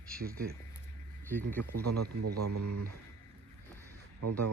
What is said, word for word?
жерде егінге қолданатын боламын. Алдағы